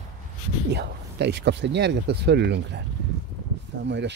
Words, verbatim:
Jó, te is kapsz egy nyerget, azt fölülünk rá. Aztán majd a